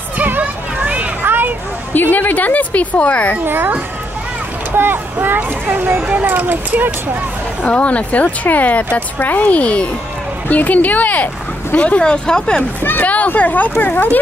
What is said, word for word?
I, You've never done this before. No. But last time I did it on a field trip. Oh, on a field trip. That's right. You can do it. Go, girls, help him. Go. Help her, help her, help her.